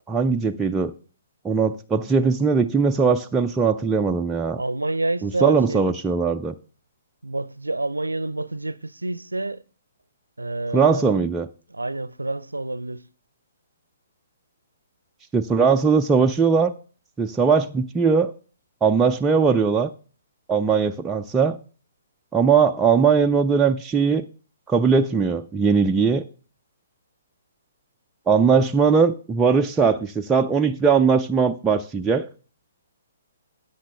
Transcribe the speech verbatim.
Hangi cepheydi? Onu hat- Batı cephesinde de kimle savaştıklarını şu an hatırlayamadım ya. Almanya ise Ruslarla mı savaşıyorlardı? Batıcı Almanya'nın batı cephesi ise eee, Fransa mıydı? aynen Fransa olabilir. İşte Fransa'da savaşıyorlar. İşte savaş bitiyor. Anlaşmaya varıyorlar. Almanya, Fransa. Ama Almanya'nın o dönemki şeyi kabul etmiyor yenilgiyi. Anlaşmanın varış saati işte saat on ikide anlaşma başlayacak.